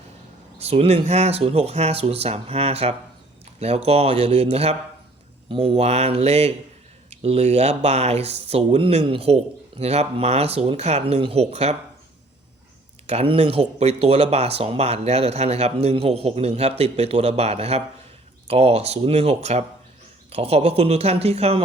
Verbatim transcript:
ศูนย์ หนึ่ง ห้า ศูนย์ หก ห้า ศูนย์ สาม ห้าครับแล้วก็อย่าลืมนะครับเมื่อวานเลขเหลือบ่ายศูนย์ หนึ่ง หกนะครับมาศูนย์ขาดหนึ่งหกครับกันหนึ่งหกไปตัวละบาทสองบาทแล้วแต่ท่านนะครับหนึ่งหกหกหนึ่งครับติดไปตัวละบาทนะครับก็ศูนย์ หนึ่ง หกครับขอขอบพระคุณทุกท่านที่เข้ามา